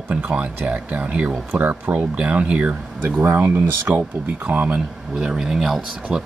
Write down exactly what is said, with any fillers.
open contact down here. We'll put our probe down here. The ground and the scope will be common with everything else. The clip